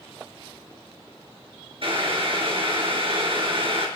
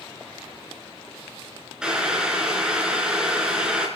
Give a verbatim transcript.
(no speech)